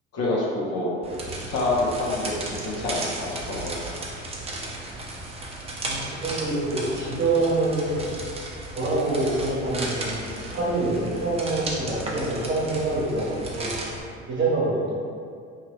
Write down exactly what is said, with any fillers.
그래 가지고 뭐 기타 독학하는 것도 괜찮지 않을까 싶더라고요. 그러면 그 지점은 뭐라고 하는 이제는